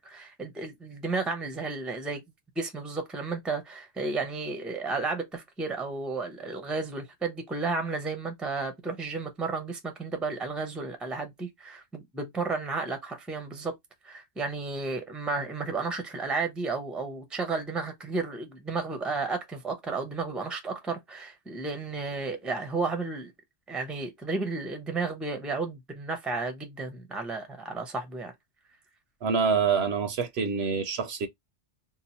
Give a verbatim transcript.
الد الدماغ عامل زي ال زي الجسم بالضبط، لمّا أنت آآ يعني ألعاب التفكير أو الألغاز والحاجات دي كلّها عاملة زي ما أنت بتروح الgym تمرّن جسمك، أنت بقى الألغاز والألعاب دي بتمرّن عقلك حرفيًا بالضبط، يعني أمّا أمّا تبقى نشِط في الألعاب دي أو أو تشغّل دماغك كتير، الدماغ بيبقى active أكتر أو الدماغ بيبقى نشيط أكتر، لإن يعني هو عامل يعني تدريب ال الدماغ بي بيعود بالنفع جدًا على على صاحبه يعني. انا انا نصيحتي ان الشخص